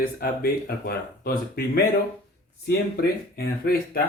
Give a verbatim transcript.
es a b al cuadrado. Entonces, primero, siempre en resta